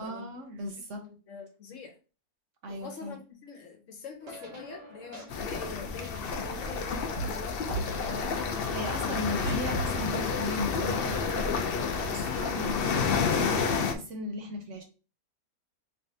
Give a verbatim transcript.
اه بالظبط. فظيع. ايوه خاصة فعلا. في السن في السن الصغير اللي هي ابتدائي واعدادي هي اصلا هي اصلا برضه من السن اللي احنا في العشرينات